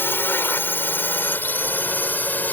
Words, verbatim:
(no speech)